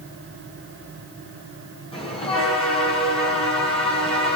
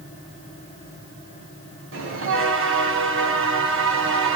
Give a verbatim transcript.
(no speech)